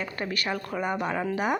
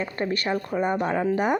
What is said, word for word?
একটা বিশাল খোলা বারান্দা।